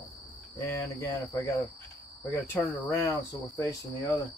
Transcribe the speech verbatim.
And again, if I gotta, if I gotta turn it around so we're facing the other